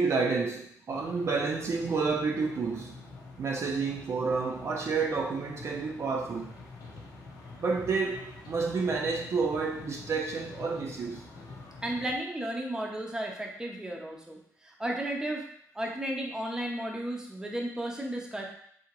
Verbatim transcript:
Guidance on balancing collaborative tools. Messaging, forum, or shared documents can be powerful, but they must be managed to avoid distraction or misuse. And blending learning models are effective here also. Alternative alternating online modules with in-person discussion